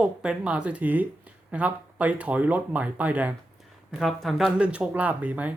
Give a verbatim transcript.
เป็นมหาเศรษฐีนะครับไปถอยรถใหม่ป้ายแดงนะครับทางด้านเรื่องโชคลาภมีไหม